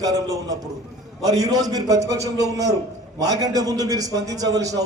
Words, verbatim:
అధికారంలో ఉన్నప్పుడు మరి ఈ రోజు మీరు ప్రతిపక్షంలో ఉన్నారు, మాకంటే ముందు మీరు స్పందించవలసిన